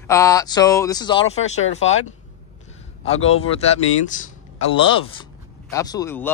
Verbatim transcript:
Uh, so this is AutoFair certified. I'll go over what that means. I love, absolutely love